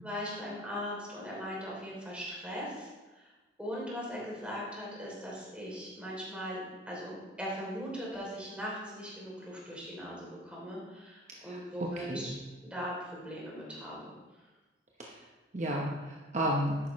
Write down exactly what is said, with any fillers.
war ich beim Arzt und er meinte auf jeden Fall Stress. Und was er gesagt hat, ist, dass ich manchmal also, er vermutet, dass ich nachts nicht genug Luft durch die Nase bekomme und Okay. somit da Probleme mit habe. Ja, ähm